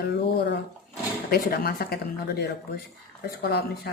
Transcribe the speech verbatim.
telur, tapi sudah masak ya teman-teman, udah direbus. Terus kalau misalnya